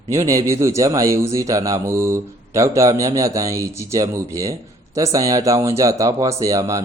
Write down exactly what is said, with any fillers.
မြို့နယ်ပြည်သူ့ကျန်းမာရေးဦးစီးဌာနမှဒေါက်တာမြတ်မြတ်တန်၏ကြီးကြပ်မှုဖြင့်သက်ဆိုင်ရာတာဝန်ကျသားဖွားဆရာမ